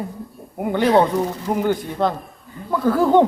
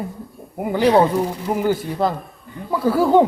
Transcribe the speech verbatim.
ผมก็เลยบอกสู่ลุงฤาษีฟังมันก็คือห้อง